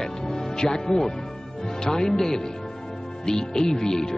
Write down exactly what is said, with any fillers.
Jack Warden, Tyne Daly, The Aviator.